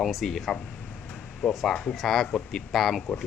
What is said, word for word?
สองสี่ครับก็ฝากลูกค้ากดติดตามกด